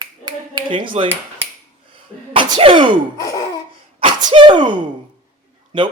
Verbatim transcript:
Kingsley. Achoo! Achoo! Nope.